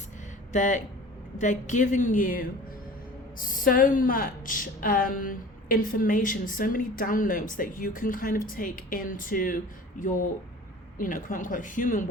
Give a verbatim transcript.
They're, they're giving you so much um, information, so many downloads that you can kind of take into your, you know, quote unquote human